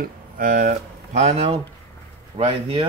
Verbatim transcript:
uh, panel right here.